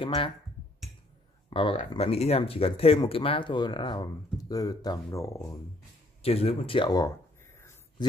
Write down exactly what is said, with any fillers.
cái mác mà bạn bạn nghĩ em chỉ cần thêm một cái mác thôi đã là rơi tầm độ trên dưới một triệu rồi.